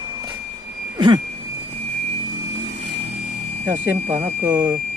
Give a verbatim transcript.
要先把那个